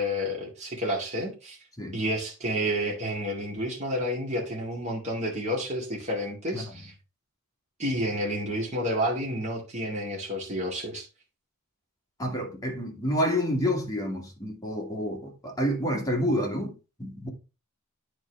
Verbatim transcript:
eh, sí que la sé, sí. Y es que en el hinduismo de la India tienen un montón de dioses diferentes, no. Y en el hinduismo de Bali no tienen esos dioses. Ah, pero eh, no hay un dios, digamos, o, o hay, bueno, está el Buda, ¿no?